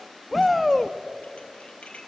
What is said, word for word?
Woo!